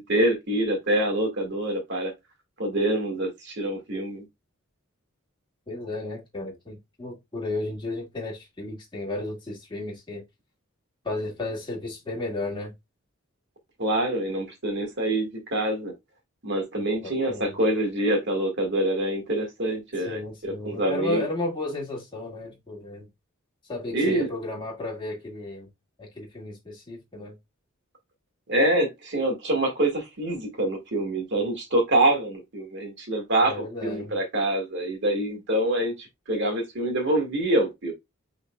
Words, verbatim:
ter que ir até a locadora para podermos assistir a um filme. Pois é, né, cara? Que, que loucura. E hoje em dia a gente tem Netflix, tem vários outros streamings que fazem, fazem serviço bem melhor, né? Claro, e não precisa nem sair de casa. Mas também tinha essa coisa de ir até a locadora, era interessante. Sim, é, sim. Eu com os era, amigos. Uma, era uma boa sensação, né? Tipo, saber que e... você ia programar para ver aquele, aquele filme específico, né? É, tinha, tinha uma coisa física no filme, então a gente tocava no filme, a gente levava é, o filme para casa, e daí então a gente pegava esse filme e devolvia o filme.